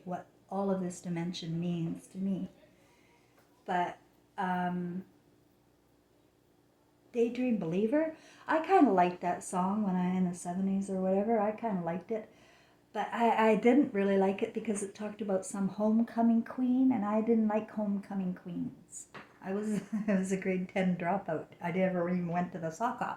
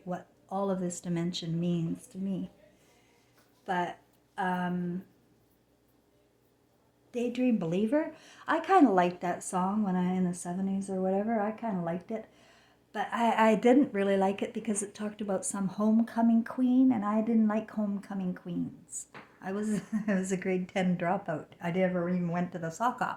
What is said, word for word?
what all of this dimension means to me. But um, Daydream Believer, I kind of liked that song when I, in the seventies or whatever, I kind of liked it. But I, I didn't really like it because it talked about some homecoming queen, and I didn't like homecoming queens. I was I was a grade ten dropout. I never even went to the sock off.